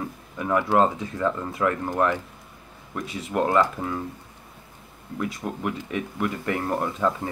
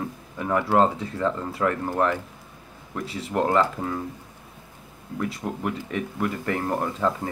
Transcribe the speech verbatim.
and I'd rather do that than throw them away, which is what will happen. Which would it would have been what would happen